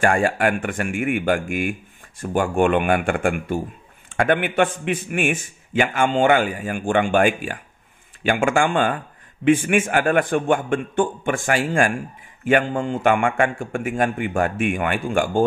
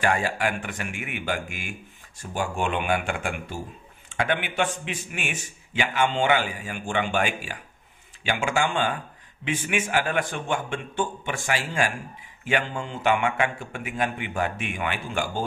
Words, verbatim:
kepercayaan tersendiri bagi sebuah golongan tertentu. Ada mitos bisnis yang amoral ya, yang kurang baik ya. Yang pertama, bisnis adalah sebuah bentuk persaingan yang mengutamakan kepentingan pribadi. Wah, itu nggak boleh.